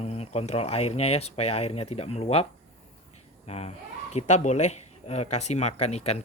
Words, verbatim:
kontrol airnya ya, supaya airnya tidak meluap. Nah, kita boleh e, kasih makan ikan